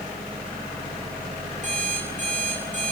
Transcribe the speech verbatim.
(no speech)